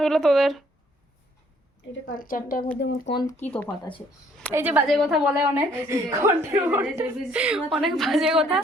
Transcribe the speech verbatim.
এগুলো তোদের এটা চারটার মধ্যে কোন কি তফাৎ আছে? এই যে বাজে কথা বলে অনেক অনেক বাজে কথা।